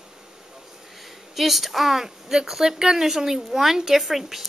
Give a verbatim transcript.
Just, um, the clip gun, there's only one different piece.